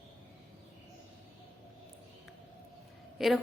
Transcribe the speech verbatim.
এরকম